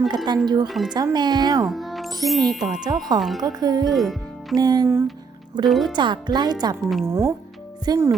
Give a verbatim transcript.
กตัญญูของเจ้าแมวที่มีต่อเจ้าของก็คือ หนึ่ง. รู้จักไล่จับหนูซึ่งหนู